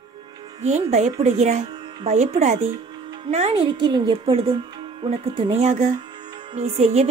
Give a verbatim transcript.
ஏன் பயப்படுகிறாய்? பயப்படாதே, நான் இருக்கிறேன் எப்பொழுதும் உனக்கு துணையாக. நீ செய்ய